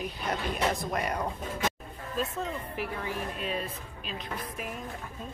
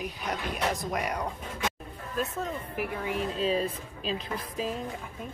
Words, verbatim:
heavy as well. This little figurine is interesting. I think